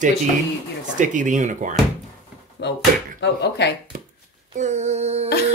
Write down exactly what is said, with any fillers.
Sticky, Sticky the unicorn. Oh, oh, okay.